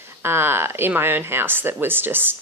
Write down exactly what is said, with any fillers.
uh, in my own house that was just